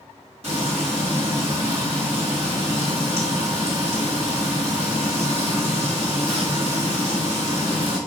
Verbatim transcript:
(no speech)